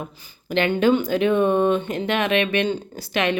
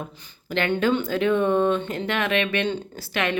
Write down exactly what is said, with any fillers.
രണ്ടും ഒരു എന്താ അറേബ്യൻ സ്റ്റൈൽ